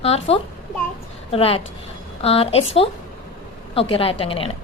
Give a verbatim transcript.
R for rat. R S for okay rat അങ്ങനെയാണ്.